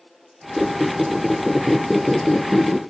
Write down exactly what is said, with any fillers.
(no speech)